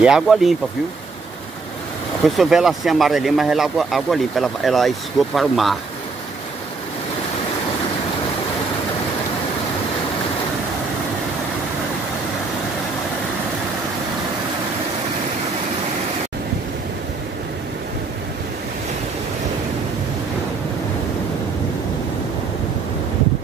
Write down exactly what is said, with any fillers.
E é água limpa, viu? A pessoa vê ela assim amarelinha, mas ela é água, água limpa, ela, ela escoa para o mar.